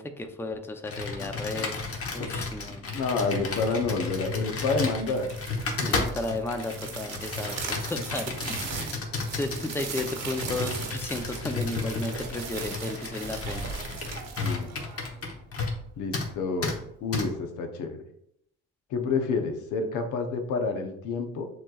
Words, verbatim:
Este qué fuerte, o sea, sería re. Uf, no. No, el para no volverá, el para demandar. Para demanda total, total, total. setenta y siete punto ciento también igualmente prefiere el dice la pena. Listo. Uy, eso está chévere. ¿Qué prefieres? ¿Ser capaz de parar el tiempo